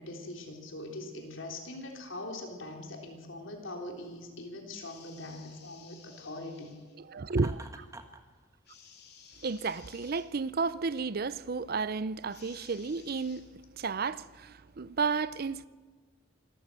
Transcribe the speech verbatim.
decision. So it is interesting like how sometimes the informal power is even stronger than the formal authority. Exactly. Like, think of the leaders who aren't officially in charge, but in